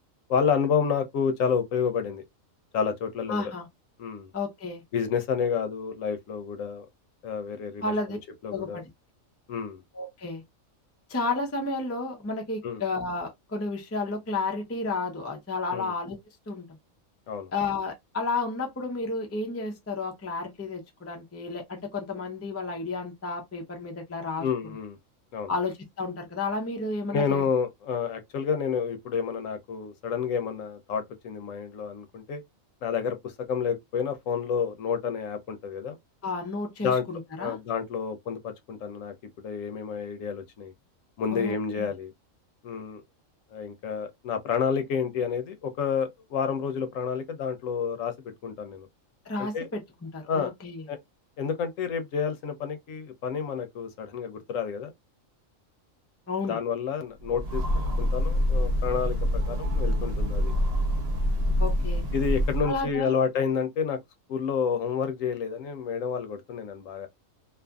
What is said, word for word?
వాళ్ళ అనుభవం నాకు చాలా ఉపయోగపడింది. చాలా చోట్లలో గూడా. ఆహా! హ్మ్. ఓకే. బిజినెస్ అనే గాదు లైఫ్‌లో గూడా ఆహ్, వేరే వాళ్ళది రిలేషన్‌షిప్‌లో గూడా. ఉపయోగపడింది. హ్మ్. ఓకే. చాలా సమయాల్లో మనకి హ్మ్. ఆహ్, కొన్ని విషయాల్లో క్లారిటీ రాదు. ఆహ్, చాలా అలా హ్మ్. ఆలోచిస్తూ ఉంటాం. అవును. ఆహ్, అలా ఉన్నప్పుడు మీరు ఏం జేస్తారు? ఆ క్లారిటీ తెచ్చుకోవడానికి? లే అంటే కొంతమంది వాళ్ళ ఐడియా అంతా పేపర్ మీద ఇట్లా హ్మ్. రాసుకుంటూ హ్మ్. అవును. ఆలోచిస్తా ఉంటారు కదా! అలా మీరు ఏమన్నా నేను చేస్తారా? ఆహ్, యాక్చువల్‌గా నేను ఇప్పుడేమన్నా నాకు సడెన్‌గా ఏమన్నా థాట్ వచ్చింది మైండ్‌లో అనుకుంటే, నా దగ్గర పుస్తకం లేకపోయినా ఫోన్‌లో నోట్ అనే యాప్ ఉంటది గదా! ఆ! నోట్ దాంట్లో ఆ! చేసుకుంటారా? దాంట్లో పొందుపరుచుకుంటాను. నాకిప్పుడు ఏమేమి ఐడియాలొచ్చినాయి, ముందే ఏం ఓకే. జేయాలి, హ్మ్. ఆహ్, ఇంకా నా ప్రణాళిక ఏంటి అనేది ఒక వారం రోజుల ప్రణాళిక దాంట్లో రాసి పెట్టుకుంటాను నేను. అంటే రాసి పెట్టుకుంటారు. ఆ! ఓకే. ఎ ఎందుకంటే రేపు జేయాల్సిన పనికి పని మనకు సడెన్‌గా గుర్తురాదు గదా! అవును. దానివల్ల న నోట్ చేసి పెట్టుకుంటాను. ఆహ్, ప్రణాళిక ప్రకారం వెళ్తుంటుందది. ఓకే. ఇది ఎక్కడి నుంచి అలాగా అలవాటయిందంటే నాకు స్కూల్లో హోంవర్క్ జేయలేదని మేడం వాళ్ళు కొడుతుండే నన్ను బాగా.